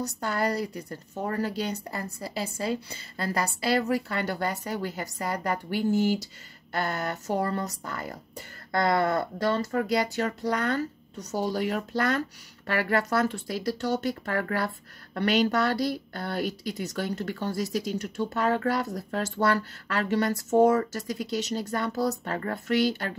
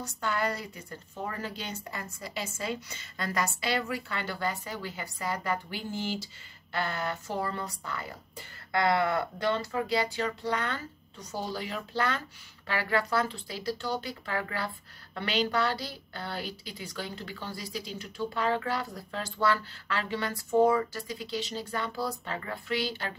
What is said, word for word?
style. It is a foreign against essay, and thus every kind of essay we have said that we need uh, formal style. Uh, don't forget your plan, to follow your plan. Paragraph one to state the topic, paragraph uh, main body, uh, it, it is going to be consisted into two paragraphs. The first one, arguments for justification examples, paragraph three, arguments